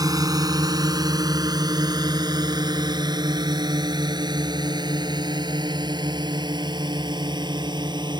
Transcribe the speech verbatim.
(no speech)